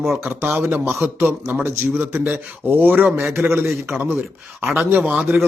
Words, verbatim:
കർത്താവിന്റെ മഹത്വം നമ്മുടെ ജീവിതത്തിന്റെ ഓരോ മേഖലകളിലേക്കും കടന്നു വരും. അടഞ്ഞ വാതിലുകൾ